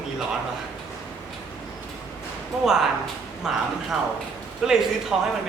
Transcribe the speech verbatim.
มีร้อนปะเมื่อวานหมามันเห่าก็เลยซื้อทองให้มันไป